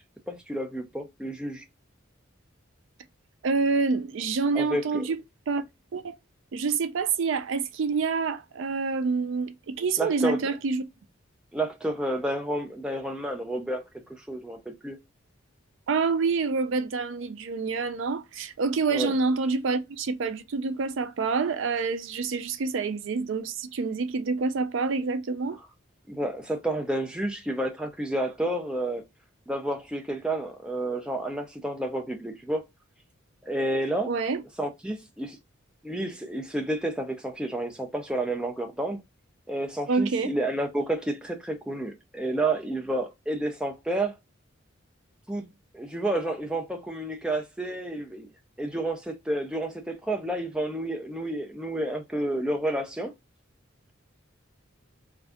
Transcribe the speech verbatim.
Je sais pas si tu l'as vu ou pas, le juge. Euh, j'en ai Avec, euh, entendu parler. Je sais pas s'il y a. Est-ce qu'il y a. Euh, qui sont les l'acteur acteurs qui jouent? l'acteur euh, d'Iron d'Iron Man, Robert quelque chose, je me rappelle plus. Ah oui, Robert Downey junior, non? Ok, ouais, j'en ai Ouais. entendu parler. Je sais pas du tout de quoi ça parle. Euh, je sais juste que ça existe. Donc, si tu me dis que- de quoi ça parle exactement? Ben, ça parle d'un juge qui va être accusé à tort euh, d'avoir tué quelqu'un, euh, genre un accident de la voie publique, tu vois. Et là, Ouais. son fils, il- lui, il, se il se déteste avec son fils, genre ils sont pas sur la même longueur d'onde. Et son Ok. fils, il est un avocat qui est très très connu. Et là, il va aider son père. Tout, tu vois, genre ils vont pas communiquer assez. ils- Et durant cette, euh, durant cette épreuve, là, ils vont nouer, nouer, nouer un peu leur relation.